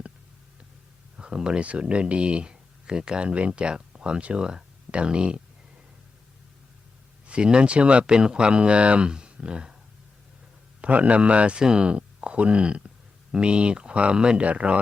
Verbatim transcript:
บริสุทธิ์ด้วยดีคือการเว้นจากความชั่วดังนี้ศีลนั้นชื่อว่าเป็นความงามนะเพราะนำมาซึ่งคุณมีความไม่เดือดร้อน